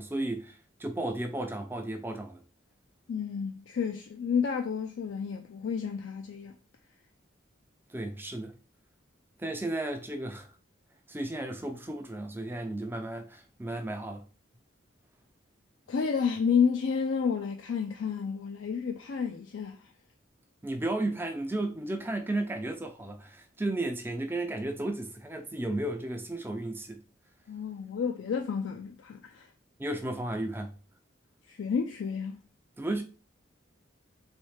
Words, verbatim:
所以就暴跌暴涨，暴跌暴涨的。嗯，确实，嗯大多数人也不会像他这样。对，是的。但是现在这个，所以现在就说说不准了，所以现在你就慢慢慢慢买好了。可以的，明天让我来看一看，我来预判一下。你不要预判，你就你就看着跟着感觉走好了。这个点钱你就跟着感觉走几次，看看自己有没有这个新手运气。哦，我有别的方法预判。你有什么方法预判？玄学呀。怎么？